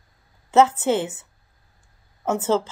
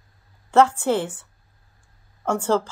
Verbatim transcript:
That is, until